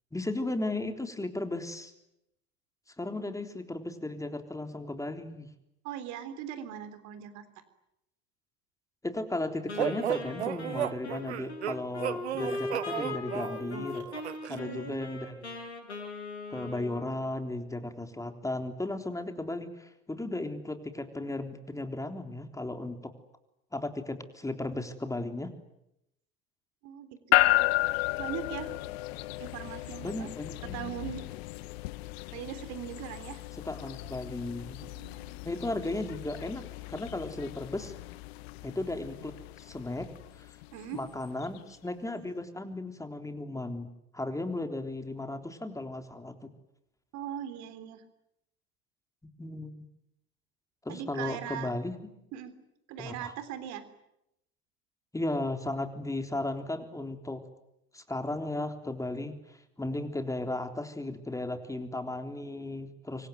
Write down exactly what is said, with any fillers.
Bisa juga naik itu sleeper bus. Sekarang udah ada sleeper bus dari Jakarta langsung ke Bali. Oh iya, itu dari mana tuh kalau Jakarta? Itu kalau titik poinnya tergantung mau dari mana. Kalau dari Jakarta ada yang dari Gambir, ada juga yang dari Kebayoran di Jakarta Selatan. Itu langsung nanti ke Bali. Itu udah include tiket penyer- penyeberangan ya. Kalau untuk apa tiket sleeper bus ke Balinya. Oh gitu. Banyak ya informasi. Banyak banyak. Ketahuan. Saya udah sering juga lah ya. Suka kan ke Bali. Nah itu harganya juga enak karena kalau sleeper bus itu udah include snack, hmm. makanan, snacknya bebas ambil sama minuman. Harganya mulai dari lima ratusan kalau nggak salah tuh. Oh iya iya. Hmm. Terus tadi kalau ke, ke Bali, hmm. ke daerah atas tadi ya? Iya sangat disarankan untuk sekarang ya ke Bali, mending ke daerah atas sih, ke daerah Kintamani, terus